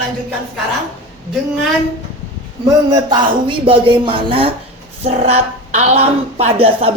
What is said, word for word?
Lanjutkan sekarang dengan mengetahui bagaimana serat alam pada sabun.